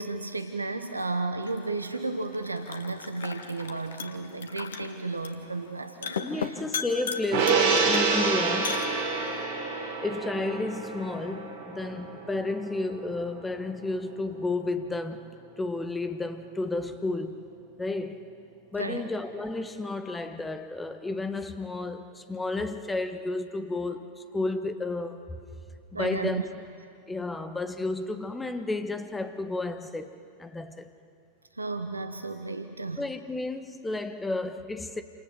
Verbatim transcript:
Strictness, uh, it is the issue to go to Japan. That's a great thing about it. It's a great thing to learn from the past. Yeah, it's a safe place in India. If child is small, then parents u- uh, parents used to go with them to leave them to the school, right? But Yeah, in yeah. Japan, it's not like that. Uh, even a small smallest child used to go school wi- uh, by By them. themselves. Yeah, bus used to come and they just have to go and sit, and that's it. Oh, that's so great. So it means like uh, it's safe.